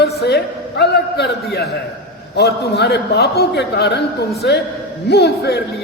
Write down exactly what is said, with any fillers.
से अलग कर दिया है और तुम्हारे पापों के कारण तुमसे मुंह फेर लिया।